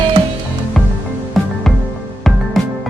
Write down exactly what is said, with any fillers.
(no speech)